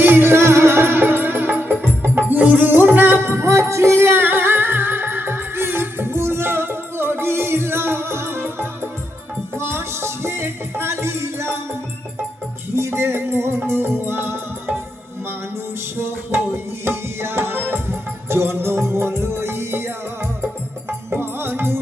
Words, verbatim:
গুরু না পচিয়া কি ভুল করিলাম হসে ঢালিলাম ঘিরে মনুয়া মানুষ হইয়া জন্ম লইয়া মানুষ